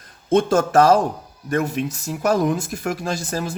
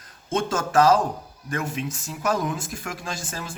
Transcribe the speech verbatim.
O total deu vinte e cinco alunos, que foi o que nós dissemos